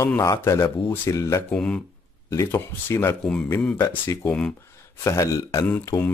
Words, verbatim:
صنعة لبوس لكم لتحصنكم من بأسكم، فهل أنتم